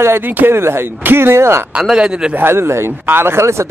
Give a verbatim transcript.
idin keeni lahayn Kenya annaga idin dhexaadin lahayn